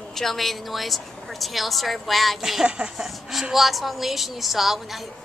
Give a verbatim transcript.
Joe made the noise. Her tail started wagging. She walks on leash, and you saw when I